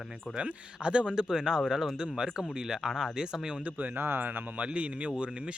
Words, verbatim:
கூட அதை வந்து போயின்னா அவரால் வந்து மறுக்க முடியல. ஆனால் அதே சமயம் வந்து போயின்னா நம்ம மல்லி இனிமேல் ஒரு நிமிஷம்